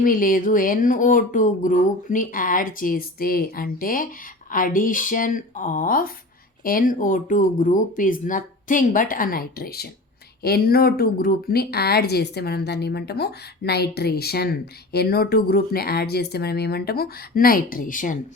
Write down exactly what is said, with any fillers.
ఏమీ లేదు, NO two గ్రూప్ని యాడ్ చేస్తే అంటే addition of NO two group is nothing but a nitration. NO two గ్రూప్ని యాడ్ చేస్తే మనం దాన్ని ఏమంటాము, నైట్రేషన్. ఎన్ఓ టూ గ్రూప్ని యాడ్ చేస్తే మనం ఏమంటాము, నైట్రేషన్.